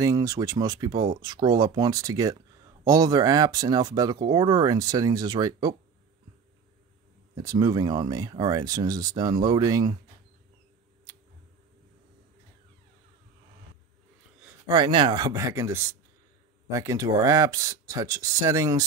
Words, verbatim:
settings, which most people scroll up once to get all of their apps in alphabetical order, and settings is right. Oh, it's moving on me. All right, as soon as it's done loading. All right, now back into back into our apps. Touch settings.